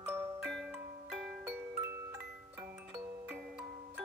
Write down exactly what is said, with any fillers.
(no speech)